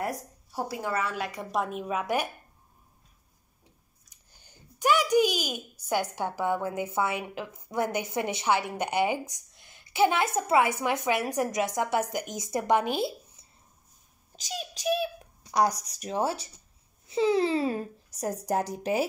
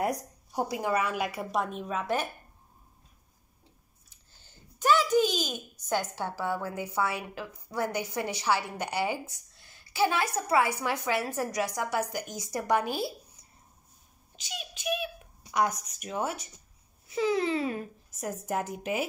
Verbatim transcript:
hopping around like a bunny rabbit. Daddy, says Peppa when they find when they finish hiding the eggs. Can I surprise my friends and dress up as the Easter bunny? Cheep, cheep, asks George. Hmm, says Daddy Pig.